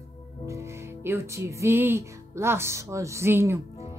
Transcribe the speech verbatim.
Eu te vi lá sozinho